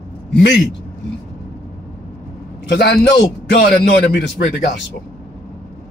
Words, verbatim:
Me. Because I know God anointed me to spread the gospel.